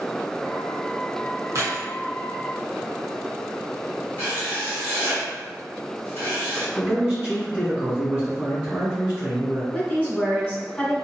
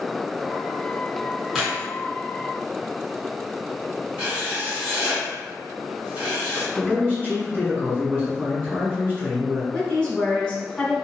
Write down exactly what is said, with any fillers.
The coach treated difficulty was to find time for his training. With these words, having